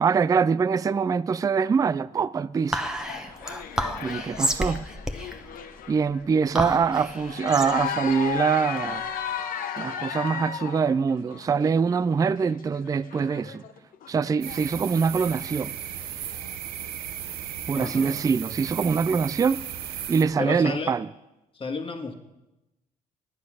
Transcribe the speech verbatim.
Vas a creer que la tipa en ese momento se desmaya, ¡pum! Al piso. Y ¿qué pasó? Y empieza a, a, a, a salir la, las cosas más absurdas del mundo. Sale una mujer dentro después de eso. O sea, se, se hizo como una clonación, por así decirlo. Se hizo como una clonación y le sale Pero de la sale, espalda. Sale una mujer.